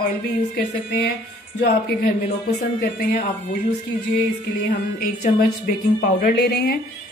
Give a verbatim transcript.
Oil भी use कर सकते हैं, जो आपके घर में लोग पसंद करते हैं आप वो यूज कीजिए। इसके लिए हम एक चम्मच बेकिंग पाउडर ले रहे हैं,